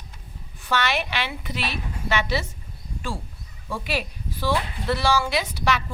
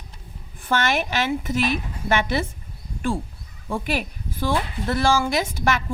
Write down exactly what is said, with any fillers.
five and three, that is two. Okay, so the longest backward